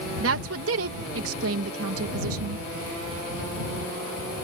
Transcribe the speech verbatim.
That's what did it, exclaimed the county physician.